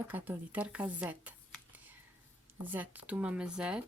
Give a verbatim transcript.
to literka Z. Z, tu mamy Z.